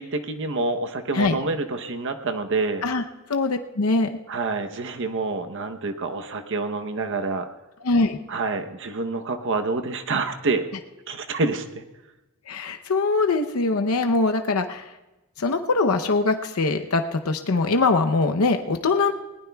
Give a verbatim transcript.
的にもお酒もはい。飲める年になったので、あ、そうですね。はい、ぜひもうなんというかお酒を飲みながら、はい。はい、自分の過去はどうでしたって聞きたいですね。そうですよね。もうだから、その頃は小学生だったとしても、今はもうね、大人